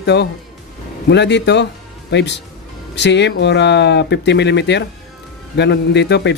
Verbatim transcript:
Ito, mula dito five centimeters or uh, fifty millimeters. Ganon dito five